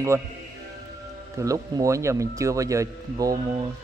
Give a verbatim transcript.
luôn. Từ lúc mua giờ mình chưa bao giờ vô mua